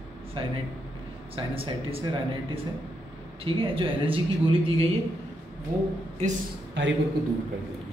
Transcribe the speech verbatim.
साइनाइट sinusitis है, rhinitis है, ठीक है। जो एलर्जी की गोली दी गई है वो इस भारीपन को दूर कर देगी।